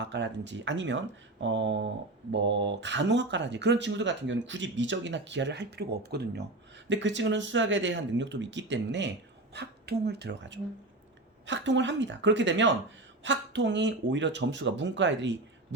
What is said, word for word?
학과라든지 아니면 어 뭐 간호학과라든지 그런 친구들 같은 경우는 굳이 미적이나 기하를 할 필요가 없거든요. 근데 그 친구는 수학에 대한 능력도 있기 때문에 확통을 들어가죠. 음. 확통을 합니다. 그렇게 되면 확통이 오히려 점수가 문과 애들이